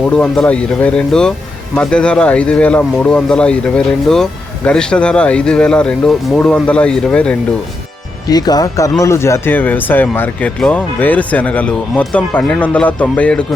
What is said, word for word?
మూడు వందల ఇరవై రెండు, మధ్య ధర ఐదు వేల మూడు వందల ఇరవై రెండు, గరిష్ట ధర ఐదు వేల రెండు మూడు వందల ఇరవై రెండు. ఇక కర్నూలు జాతీయ వ్యవసాయ మార్కెట్లో వేరుశెనగలు మొత్తం పన్నెండు వందల తొంభై ఏడుకు